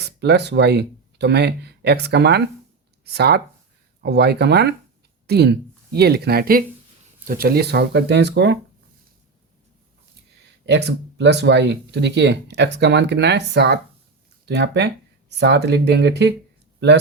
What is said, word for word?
X plus Y, तो मैं x का मान सात और वाई का मान तीन ये लिखना है। ठीक, तो चलिए सॉल्व करते हैं इसको। एक्स प्लस वाई, तो देखिए एक्स का मान कितना है सात, तो यहाँ पे सात लिख देंगे। ठीक,